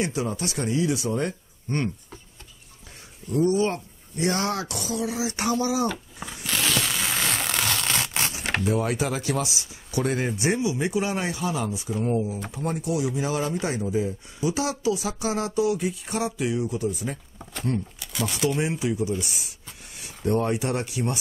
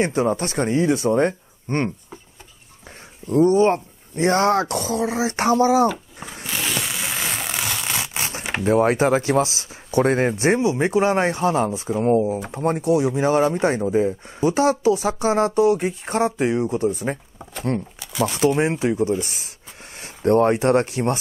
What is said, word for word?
っていうのは確かにいいですよね。うん。うわ、いやー、これたまらん。では、いただきます。これね、全部めくらない派なんですけども、たまにこう読みながら見たいので、豚と魚と激辛っていうことですね。うん。まあ、太麺ということです。では、いただきます。